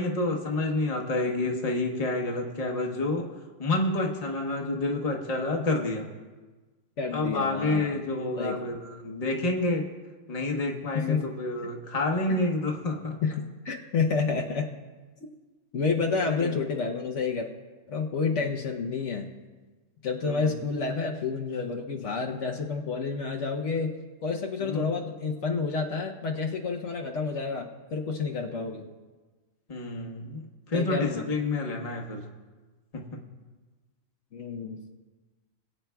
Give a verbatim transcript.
ये तो समझ नहीं आता है कि ये सही क्या है गलत क्या है, बस जो मन को अच्छा लगा, जो दिल को अच्छा लगा कर दिया। कर अब दिया, आगे हाँ। जो होगा सही। फिर देखेंगे, नहीं देख पाएंगे तो फिर खा लेंगे एक दो। मैं पता है अपने छोटे भाई बहनों से ही करता हूँ, कोई टेंशन नहीं है। जब तक हमारी स्कूल लाइफ है खूब एंजॉय करो, कि बाहर जैसे तुम कॉलेज में आ जाओगे, कॉलेज तक भी चलो थोड़ा हम्म। बहुत फन हो जाता है, पर जैसे कॉलेज तुम्हारा खत्म हो जाएगा फिर कुछ नहीं कर पाओगे। हम्म, फिर सही तो कह रहा हूँ ना। डिसिप्लिन में रहना है फिर। हम्म।